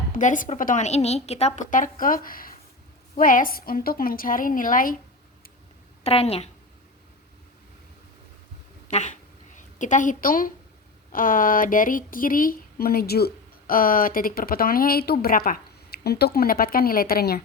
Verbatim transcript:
garis perpotongan ini kita putar ke west untuk mencari nilai trennya. Nah, kita hitung uh, dari kiri menuju uh, titik perpotongannya itu berapa untuk mendapatkan nilai trennya.